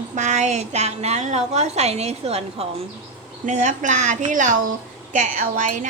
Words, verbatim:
ไปจากนั้นเราก็ใส่ในส่วนของเนื้อปลาที่เราแกะเอาไว้นะ